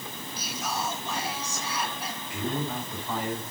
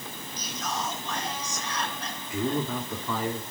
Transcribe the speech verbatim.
She always happened. You knew about the fire?